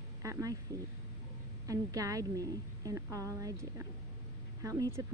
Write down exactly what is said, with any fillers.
at my feet and guide me in all I do. Help me to